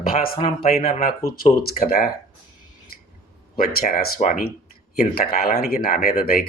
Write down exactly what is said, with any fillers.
భాసనం పైన నా కూర్చోవచ్చు కదా. వచ్చారా స్వామి? ఇంతకాలానికి నా మీద దయ